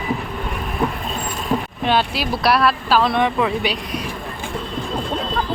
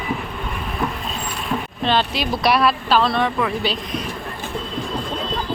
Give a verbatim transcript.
ৰাতি বোকাখাট টাউনৰ পৰিৱেশ।